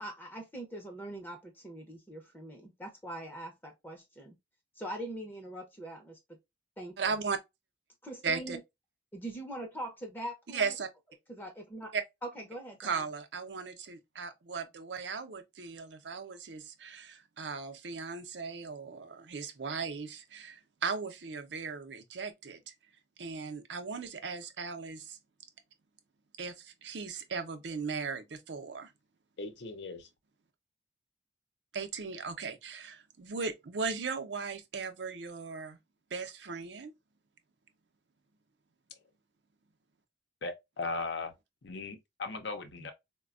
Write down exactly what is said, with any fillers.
I, I think there's a learning opportunity here for me. That's why I asked that question. So I didn't mean to interrupt you, Atlas, but thank But I you. want to interject Christine, it. did you want to talk to that Yes, point? I Because I, if not, yes, okay, go ahead, darling. caller. I wanted to. I, what the way I would feel if I was his uh, fiance or his wife, I would feel very rejected. And I wanted to ask Alice if he's ever been married before. eighteen years. eighteen. Okay. Would was your wife ever your best friend? Uh, I'm gonna go with no.